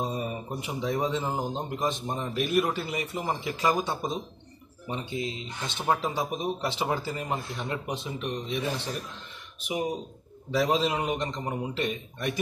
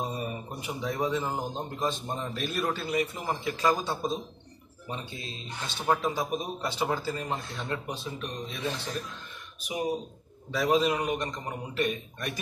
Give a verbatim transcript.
కొంచెం దైవాధీనంలో ఉందాం. బికాస్ మన డైలీ రొటీన్ లైఫ్లో మనకి ఎట్లాగూ తప్పదు, మనకి కష్టపడటం తప్పదు, కష్టపడితేనే మనకి హండ్రెడ్ పర్సెంట్ ఏదైనా సరే. సో దైవాధీనంలో కనుక మనం ఉంటే ఐ